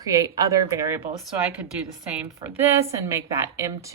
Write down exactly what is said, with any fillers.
create other variables. So I could do the same for this and make that M two.